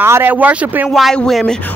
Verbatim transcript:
All that worshiping white women